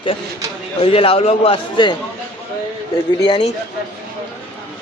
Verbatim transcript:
ওই যে লাউলবাবু আসছে বিরিয়ানি